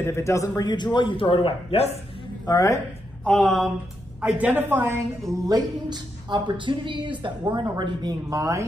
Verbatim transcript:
If it doesn't bring you joy, you throw it away. Yes? All right. Um, identifying latent opportunities that weren't already being mined.